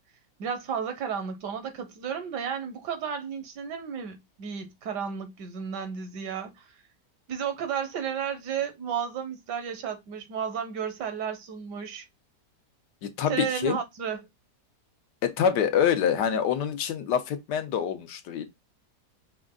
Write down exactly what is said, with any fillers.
Biraz fazla karanlıktı. Ona da katılıyorum da yani bu kadar linçlenir mi bir karanlık yüzünden dizi ya? Bize o kadar senelerce muazzam hisler yaşatmış, muazzam görseller sunmuş. E, tabii Senelerin ki. hatırı. E tabii öyle. Hani onun için laf etmeyen de olmuştur.